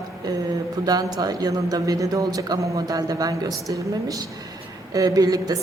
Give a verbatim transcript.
E, pudenta yanında verili olacak ama modelde ven gösterilmemiş. E, birlikte